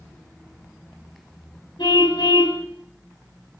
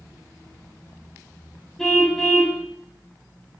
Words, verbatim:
(no speech)